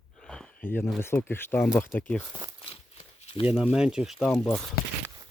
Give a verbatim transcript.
Є на високих штамбах таких, є на менших штамбах.